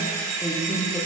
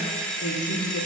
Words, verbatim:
Edificio